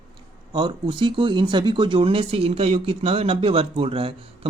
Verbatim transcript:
और उसी को इन सभी को जोड़ने से इनका योग कितना हुआ, नब्बे वर्ग बोल रहा है। तो